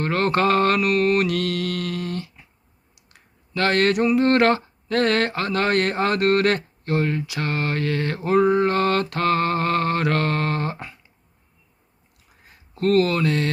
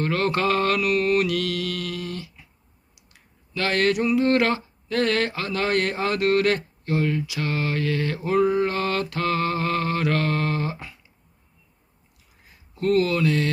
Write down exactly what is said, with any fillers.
들어가노니 나의 종들아 내 아, 나의 아들의 열차에 올라타라 구원의